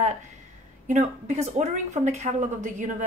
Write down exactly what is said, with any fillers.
that, you know, because ordering from the catalog of the universe